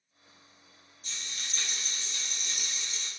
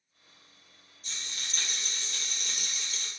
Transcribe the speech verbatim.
(no speech)